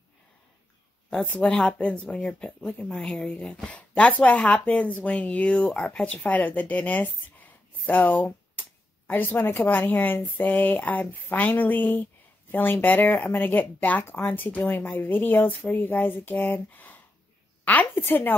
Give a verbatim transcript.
That's what happens when you're... Look at my hair, you guys. That's what happens when you are petrified of the dentist. So, I just want to come on here and say I'm finally feeling better. I'm going to get back onto doing my videos for you guys again. I need to know